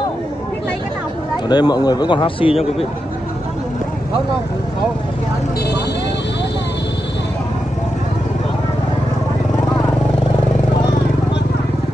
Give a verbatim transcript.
Ở đây mọi người vẫn còn hát xi nha quý vị.